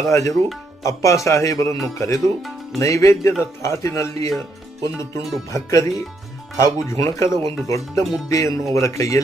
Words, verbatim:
ಮಹಾರಾಜರು ಅಪ್ಪ ಸಾಹೇಬರನ್ನು ಕರೆದು ನೈವೇದ್ಯದ ತಾಟಿನಲ್ಲಿಯ ಒಂದು ತುಂಡು ಭಕ್ಕರಿ ಹಾಗೂ ಝುಣಕದ ಒಂದು ದೊಡ್ಡ ಮುದ್ದೆಯನ್ನು ಅವರ ಕೈಯಲ್ಲಿ